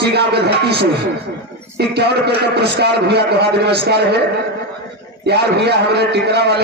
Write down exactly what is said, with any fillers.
गांव के धरती से इक्यावन रुपए का पुरस्कार भैया को हाथ नमस्कार है यार। भैया हमारे टिकरा वाले